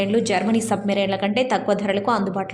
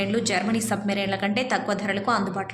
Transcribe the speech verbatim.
Germany సబ్మెరైన్ల కంటే తక్కువ ధరలకు అందుబాటులో